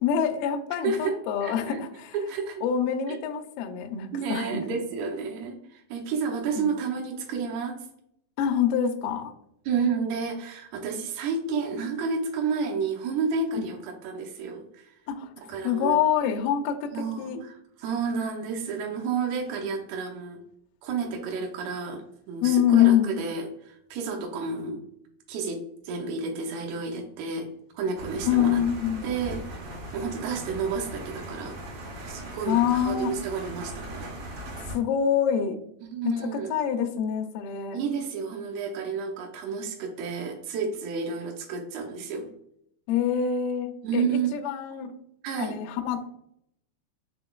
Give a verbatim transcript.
ね、やっぱりちょっと多めに見てますよね、なんかそうねえ、でいう。すよね。え、ピザ私もたまに作ります。あ、本当ですか？うん、で、私最近何ヶ月か前にホームベーカリーを買ったんですよ。あ、だからすもごい、本格う、もう、的。そうなんです。でもホームベーカリーやったらもう、こねてくれるから、もううすっごい楽ん、で、ピザとかも生地全部入れて材料入れて、こねこねしうん、うてもらっん。て、もうほんと出して伸ばすだけだから、すっごいなんかハードルあ下がりました。あ、すごい。うめちゃくちゃん。いいですね、それ。いいですよ、ホームベーカリーなんか楽しくて、ついついいろいろ作っちゃうんですよ。えー、うえ、一ん。番、あれ、はい。ハマ